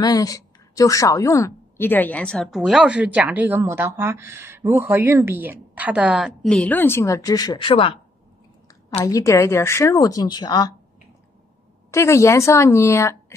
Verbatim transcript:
我们就少用一点颜色，主要是讲这个牡丹花如何运笔，它的理论性的知识，是吧？啊，一点一点深入进去啊。这个颜色你